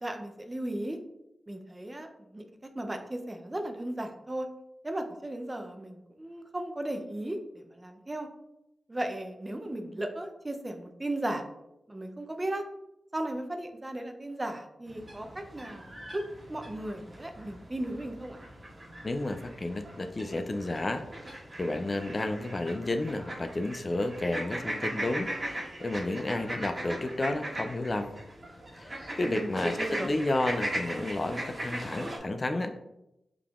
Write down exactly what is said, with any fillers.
Dạ, mình sẽ lưu ý. Mình thấy á, những cái cách mà bạn chia sẻ nó rất là đơn giản thôi. Thế mà từ trước đến giờ mình cũng không có để ý để mà làm theo. Vậy nếu mà mình lỡ chia sẻ một tin giả mà mình không có biết á, sau này mới phát hiện ra đấy là tin giả thì có cách nào giúp mọi người với lại niềm tin với mình không ạ? Nếu mà phát hiện đã, đã chia sẻ tin giả thì bạn nên đăng cái bài đính chính nè, hoặc là chỉnh sửa kèm cái thông tin đúng để mà những ai đã đọc được trước đó, đó không hiểu lầm. Cái việc mà giải thích lý do nè, thì nhận lỗi một cách thẳng thẳng thắn thắn á,